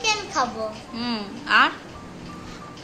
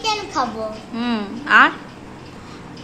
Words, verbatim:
Chicken খাবো। হুম আর